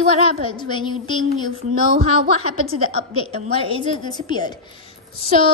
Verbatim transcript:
What happens when you think you know how? What happened to the update and where is it disappeared? So